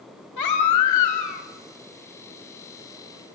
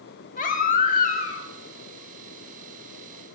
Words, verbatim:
(no speech)